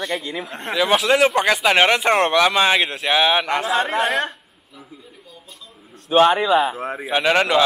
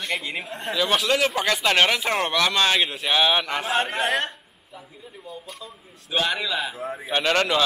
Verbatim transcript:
Kayak gini. Ya maksudnya lu pakai standaran selama lama gitu sih kan. Dua hari lah ya. Dua hari lah. Dua hari. Standaran dua hari.